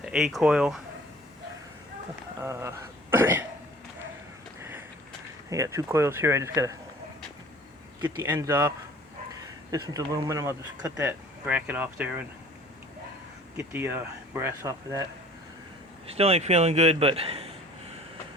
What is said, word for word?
A coil. Uh, I got two coils here. I just gotta get the ends off. This one's aluminum. I'll just cut that bracket off there and get the uh, brass off of that. Still ain't feeling good, but